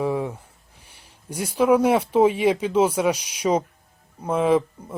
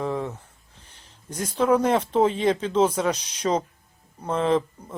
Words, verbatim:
Зі сторони авто є підозра, що